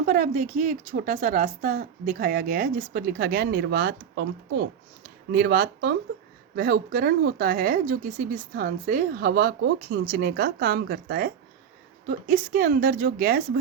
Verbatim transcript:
पर आप देखिए एक छोटा सा रास्ता दिखाया गया है जिस पर लिखा गया निर्वात पंप को। निर्वात पंप वह उपकरण होता है जो किसी भी स्थान से हवा को खींचने का काम करता है। तो इसके अंदर जो गैस